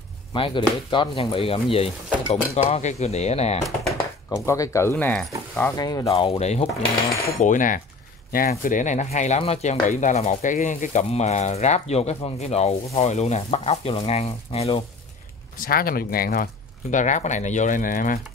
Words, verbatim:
Máy cưa đĩa có trang bị làm gì? Nó cũng có cái cưa đĩa nè, cũng có cái cử nè, có cái đồ để hút hút bụi nè nha. Cưa đĩa này nó hay lắm, nó trang bị ra là một cái cái cụm mà ráp vô cái phân cái đồ của thôi luôn nè, bắt ốc vô là ngang ngay luôn. Sáu trăm năm mươi ngàn thôi. Chúng ta ráp cái này này vô đây nè em ha.